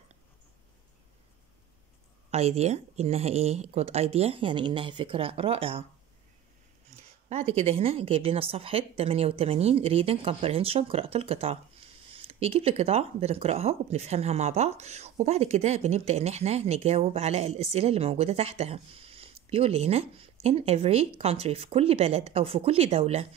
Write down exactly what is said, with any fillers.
idea إنها إيه good idea يعني إنها فكرة رائعة. بعد كده هنا جايب لنا صفحة ثمانية وثمانين reading comprehension قراءة القطعة. بيجيب لي قطعة بنقرأها وبنفهمها مع بعض، وبعد كده بنبدأ إن احنا نجاوب على الأسئلة اللي موجودة تحتها. بيقول لي هنا in every country في كل بلد أو في كل دولة